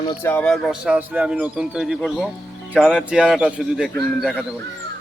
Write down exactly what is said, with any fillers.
হচ্ছে আবার বর্ষা আসলে আমি নতুন তৈরি করব, চারার চেহারাটা শুধু দেখে দেখাতে বলি।